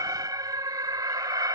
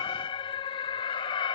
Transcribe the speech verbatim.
(no speech)